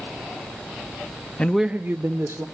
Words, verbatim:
And where have you been this long?